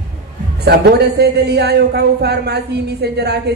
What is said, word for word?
Sabboda sai da liyayo kawo farmasi mi senjara ke